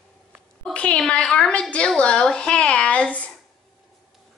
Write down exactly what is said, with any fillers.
Okay, my armadillo has